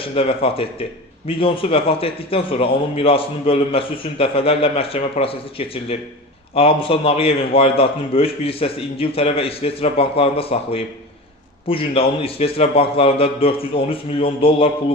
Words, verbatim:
yaşında vəfat etdi. Milyonçu vəfat etdikdən sonra onun mirasının bölünməsi üçün dəfələrlə məhkəmə prosesi keçirilir. Ağa Musa Nağıyevin varidatının böyük bir hissəsi İngiltərə və İsveçrə banklarında saxlayıb. Bu gün də onun İsveçrə banklarında dörd yüz on üç milyon dollar pulu